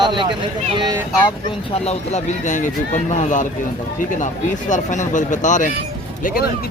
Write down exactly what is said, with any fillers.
लेकिन ये आपको इंशाल्लाह उतला बिल जाएंगे फिर पंद्रह हज़ार के अंदर, ठीक है ना। बीस हज़ार फाइनल बता रहे हैं, लेकिन उनकी